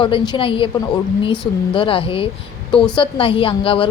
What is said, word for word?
कॉटनची नाही आहे पण ओढणी सुंदर आहे, टोचत नाही अंगावर.